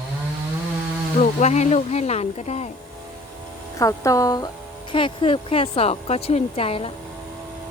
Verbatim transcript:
ปลูกไว้ให้ลูกให้หลานก็ได้เขาโตแค่คืบแค่ศอกก็ชื่นใจแล้ว